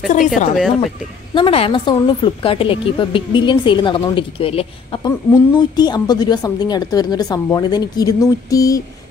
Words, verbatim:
നമ്മുടെ ആമസോണിലും ഫ്ലിപ്കാർട്ടിലൊക്കെ ഇപ്പോൾ big billion sale നടന്നുകൊണ്ടിരിക്കുമല്ലേ. അപ്പം മുന്നൂറ്റി അമ്പത് രൂപ സംതിങ് അടുത്ത് വരുന്നൊരു സംഭവമാണ്. ഇതെനിക്ക് ഇരുന്നൂറ്റി